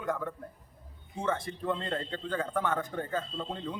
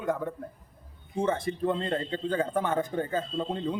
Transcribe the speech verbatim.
घाबरत नाही. तू राहशील किंवा मी राहील का तुझ्या घरचा महाराष्ट्र आहे का? तुला कोणी लिहून